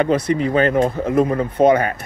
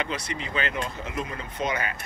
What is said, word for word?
You're gonna see me wearing an aluminum foil hat.